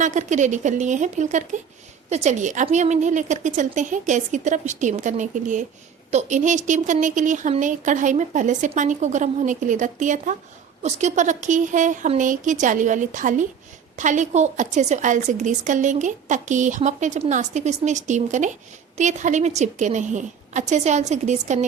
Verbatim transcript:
बना करके रेडी कर लिए हैं फिल करके। तो चलिए अभी हम इन्हें लेकर के चलते हैं गैस की तरफ स्टीम करने के लिए। तो इन्हें स्टीम करने के लिए हमने कढ़ाई में पहले से पानी को गर्म होने के लिए रख दिया था। उसके ऊपर रखी है हमने एक जाली वाली थाली। थाली को अच्छे से ऑयल से ग्रीस कर लेंगे ताकि हम अपने जब नाश्ते को इसमें स्टीम करें तो ये थाली में चिपके नहीं। अच्छे से ऑयल से ग्रीस करने